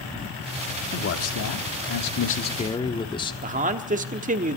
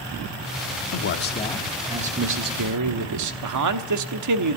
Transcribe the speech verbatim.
What's that? Asked Missus Gary with a Hans discontinued